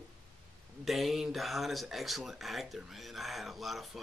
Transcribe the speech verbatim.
Dane DeHaan is an excellent actor, man. I had a lot of fun.